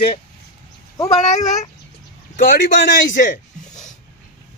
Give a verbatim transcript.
છે. શું બનાવ્યું હે? કઢી બનાવી છે.